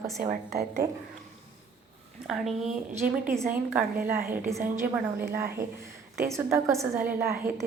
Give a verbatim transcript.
कसे वाटत आहेत ते. आणि जे मी डिझाईन काढलेलं आहे, डिझाईन जे बनवलेलं आहे ते सुद्धा कसं झालेलं आहे ते